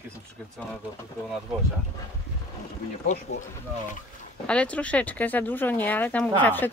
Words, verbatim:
Są przykręcone do tylko nadwozia, żeby nie poszło. No. Ale troszeczkę, za dużo nie, ale tam tak. Zawsze